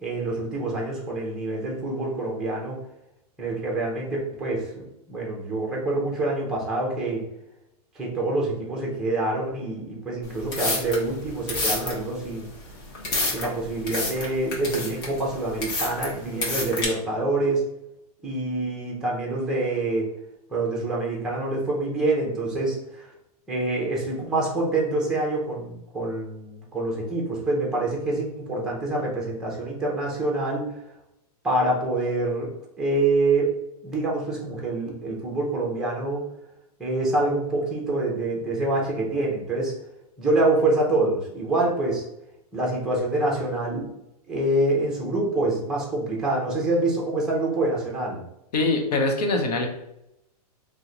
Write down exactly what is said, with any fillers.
en los últimos años con el nivel del fútbol colombiano, en el que realmente, pues, bueno, yo recuerdo mucho el año pasado que, que todos los equipos se quedaron y, y pues incluso quedaron de últimos, se quedaron algunos sin, sin la posibilidad de, de seguir en Copa Sudamericana, viniendo desde Libertadores, y también los de, bueno, los de Sudamericana no les fue muy bien, entonces eh, estoy más contento este año con, con, con los equipos. Pues me parece que es importante esa representación internacional para poder, eh, digamos, pues como que el, el fútbol colombiano eh, salga un poquito de, de, de ese bache que tiene. Entonces yo le hago fuerza a todos. Igual pues la situación de Nacional eh, en su grupo es más complicada. No sé si has visto cómo está el grupo de Nacional. Sí, pero es que Nacional